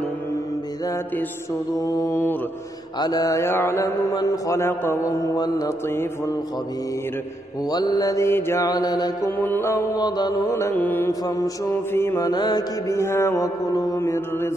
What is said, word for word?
بذات الصدور ألا يعلم من خلق وهو اللطيف الخبير هو الذي جعل لكم الأرض ذلولا فامشوا في مناكبها وكلوا من رزقه